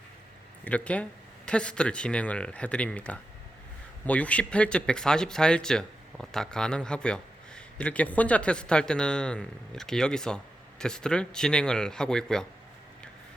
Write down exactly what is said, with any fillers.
이렇게 테스트를 진행을 해드립니다. 뭐 육십 헤르츠, 백사십사 헤르츠 어, 다 가능하고요. 이렇게 혼자 테스트 할 때는 이렇게 여기서 테스트를 진행을 하고 있고요.